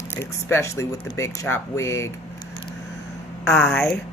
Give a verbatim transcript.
especially with the big chop wig. I